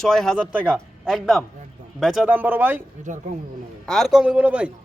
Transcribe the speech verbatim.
ছয় হাজার টাকা একদম বেচা দাম বড় ভাই, আর কম হইব না ভাই?